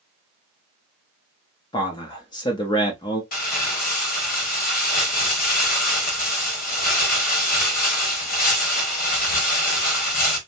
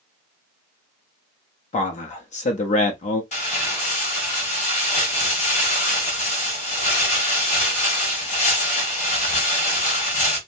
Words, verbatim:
"Father," said the rat, "oh,